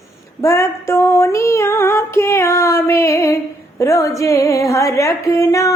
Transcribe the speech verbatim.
ભક્તોની આંખે આવે રોજે હરખના